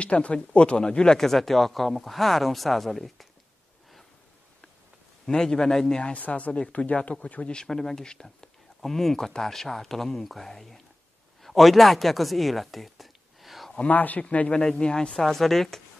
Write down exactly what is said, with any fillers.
Istent, hogy ott van a gyülekezeti alkalmak, a három százalék. negyvenegy néhány százalék, tudjátok, hogy hogy ismeri meg Istent? A munkatárs által a munkahelyén. Ahogy látják az életét. A másik negyvenegy néhány százalék